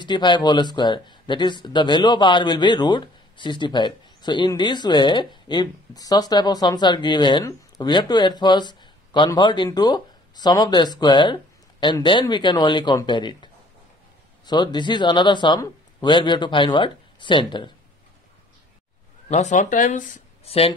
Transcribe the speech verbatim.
sixty-five whole square. That is, the value of r will be root sixty-five. So in this way, if such type of sums are given, we have to at first convert into sum of the square, and then we can only compare it. So this is another sum where we have to find what? Center. Now sometimes center